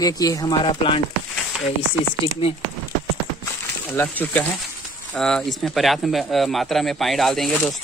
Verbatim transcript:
देखिए हमारा प्लांट इस स्टिक में लग चुका है। इसमें पर्याप्त मात्रा में पानी डाल देंगे दोस्तों।